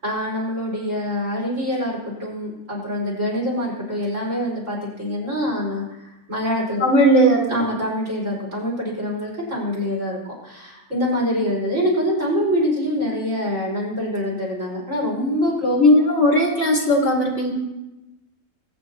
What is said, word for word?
ஆ நம்மளுடைய அறிவியலா இருக்கட்டும், அப்புறம் இந்த கணிதமா இருக்கட்டும், எல்லாமே வந்து பார்த்துக்கிட்டிங்கன்னா, மலையாளத்தில தமிழ்லயே இருக்கும். ஆமா தமிழ்லயே தான் இருக்கும். தமிழ் படிக்கிறவங்களுக்கு தமிழ்லயே தான் இருக்கும். இந்த மாதிரி இருந்தது. எனக்கு வந்து தமிழ் மீடியத்திலயும் நெறைய நண்பர்கள் வந்து இருந்தாங்க. ஆனா ரொம்ப க்ளோஸ் நீங்களும் ஒரே கிளாஸ்ல உட்கார்ந்திருப்பீங்க.